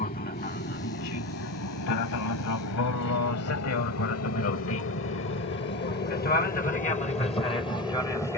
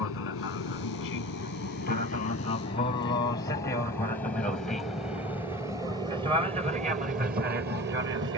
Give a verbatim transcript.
Tarata il nostro volo sette ore e quarantotto minuti. Effettivamente preghiamo di pensare a tutti i giorni